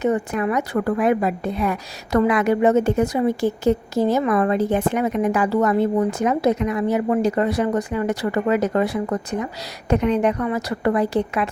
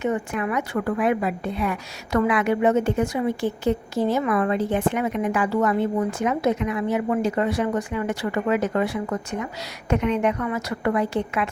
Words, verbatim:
আজকে হচ্ছে আমার ছোটো ভাইয়ের বার্থডে। হ্যাঁ, তোমরা আগের ব্লগে দেখেছো আমি কেক কেক কিনে মামার বাড়ি গেছিলাম। এখানে দাদু আমি বোন ছিলাম, তো এখানে আমি আর বোন ডেকোরেশন করছিলাম, একটা ছোটো করে ডেকোরেশন করছিলাম। তো এখানে দেখো আমার ছোট্টো ভাই কেক কাট